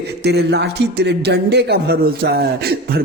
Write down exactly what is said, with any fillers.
तेरे लाठी तेरे डंडे का भरोसा है।